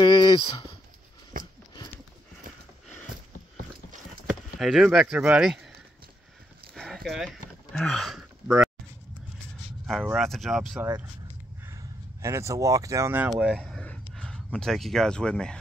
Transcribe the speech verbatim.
How you doing back there, buddy? Okay. Bro. Alright, we're at the job site. And it's a walk down that way. I'm gonna take you guys with me.